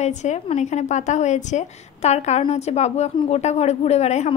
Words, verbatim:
হয়েছে, মানে এখানে পাতা হয়েছে। তার কারণ হচ্ছে বাবু এখন গোটা ঘরে ঘুরে বেড়ায়।